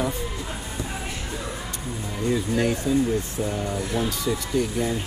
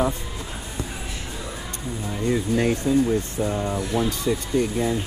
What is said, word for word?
Uh, here's Nathan with uh, one sixty again.